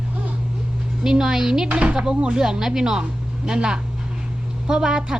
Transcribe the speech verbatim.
นิดหน่อยนิดนึงกับโอ้โหเรื่องนะพี่น้องนั่นล่ะเพราะว่าถ้า